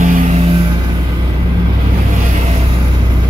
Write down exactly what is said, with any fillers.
(no speech)